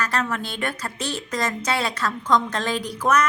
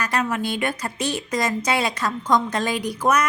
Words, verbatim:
กันวันนี้ด้วยคติเตือนใจและคำคมกันเลยดีกว่า